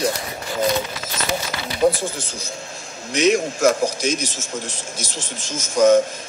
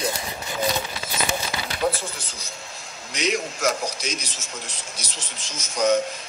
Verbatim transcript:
Euh, ce sont une bonne source de soufre. Mais on peut apporter des sources de, des sources de soufre euh,